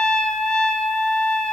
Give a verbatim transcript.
(no speech)